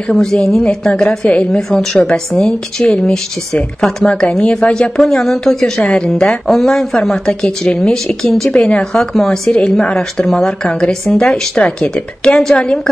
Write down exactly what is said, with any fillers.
Tarixi Muzeyinin Etnografiya Elmi Fond şöbəsinin kiçik elmi işçisi Fatma Qaniyeva Yaponiyanın Tokyo şəhərində onlayn formatda keçirilmiş ikinci Beynəlxalq Müasir Elmi Araşdırmalar Konqresində iştirak edib. Gənc alim